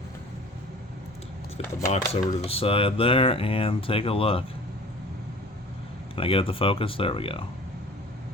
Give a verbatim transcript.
Let's get the box over to the side there and take a look. Can I get it to focus? There we go.